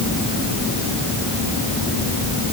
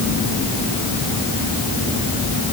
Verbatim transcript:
(no speech)